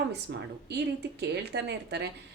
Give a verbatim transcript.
Promise ಮಾಡು, ಈ ರೀತಿ ಕೇಳ್ತಾನೆ ಇರ್ತಾರೆ.